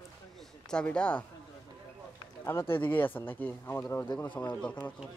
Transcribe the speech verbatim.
চাবিটা আপনার তো এদিকেই আছেন নাকি? আমাদের আর যে কোনো সময় দরকার হতো।